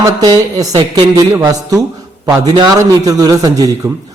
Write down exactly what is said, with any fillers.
രണ്ടാമത്തെ സെക്കൻഡിൽ വസ്തു പതിനാറ് മീറ്റർ ദൂരം സഞ്ചരിക്കും.